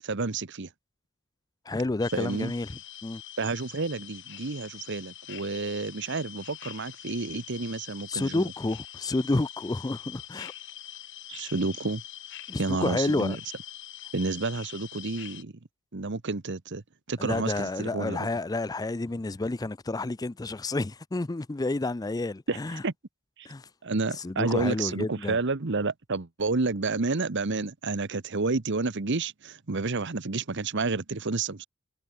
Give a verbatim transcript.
فبمسك فيها. حلو، ده كلام فاهمني؟ جميل. مم. فهشوفها لك دي دي هشوفها لك، ومش عارف بفكر معاك في ايه ايه تاني مثلا ممكن اشوفه. سودوكو سودوكو سودوكو. يا سودوكو نهار اسود، حلوة. بالنسبه بالنسبة لها سودوكو دي، ده ممكن ت- ت- تكره لا ماسكة ده لا التليفون. الحياة لا الحياة دي بالنسبة لي كان اقتراح ليك انت شخصيا بعيد عن العيال. انا عايز السودوكو اقول لك حلو السودوكو جدا. فعلا. لا لا، طب بقول لك بامانه بامانه، انا كانت هوايتي وانا في الجيش. ما يا باشا، احنا في الجيش ما كانش معايا غير التليفون السامسونج.